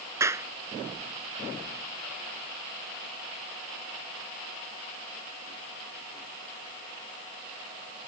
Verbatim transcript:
(no speech)